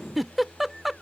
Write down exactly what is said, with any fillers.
(no speech)